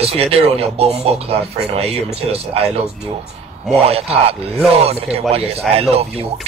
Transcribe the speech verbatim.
Just feel there on your bum buckler friend when you hear me tell you say I love you. More you talk loud, make everybody say I love you.